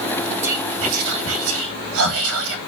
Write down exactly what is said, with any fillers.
Hadi, hadi Tolga, hadi. Hadi, hadi.